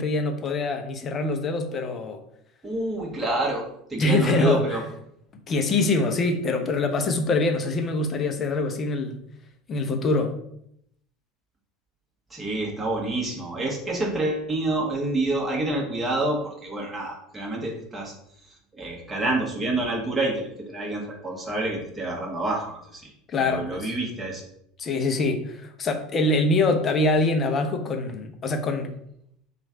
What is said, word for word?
ya no podía ni cerrar los dedos, pero... Uy, claro, te quedan con el dedo, pero pero... quiesísimo, sí, pero, pero la pasé súper bien. O sea, sí me gustaría hacer algo así en el, en el futuro. Sí, está buenísimo. Es, es entretenido, es vendido, hay que tener cuidado porque, bueno, nada, generalmente te estás eh, escalando, subiendo a la altura y tenés que tener a alguien responsable que te esté agarrando abajo. No sé si lo, Claro, lo pues. viviste a eso. Sí, sí, sí. O sea, el, el mío había alguien abajo con, o sea, con